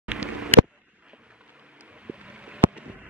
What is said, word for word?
(no speech)